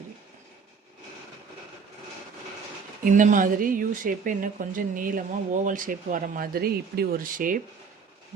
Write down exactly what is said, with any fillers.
இந்த மாதிரி you shape இன்னும் கொஞ்சம் நீளமாக ஓவல் ஷேப் வர மாதிரி இப்படி ஒரு ஷேப்